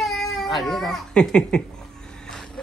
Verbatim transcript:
Ai biết đâu.